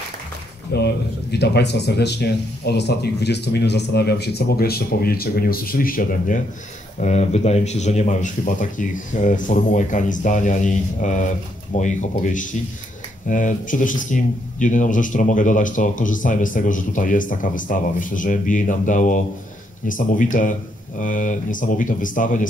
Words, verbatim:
Witam Państwa serdecznie. Od ostatnich dwudziestu minut zastanawiam się, co mogę jeszcze powiedzieć, czego nie usłyszeliście ode mnie. Wydaje mi się, że nie ma już chyba takich formułek, ani zdań, ani moich opowieści. Przede wszystkim jedyną rzecz, którą mogę dodać, to korzystajmy z tego, że tutaj jest taka wystawa. Myślę, że N B A nam dało niesamowite, niesamowitą wystawę.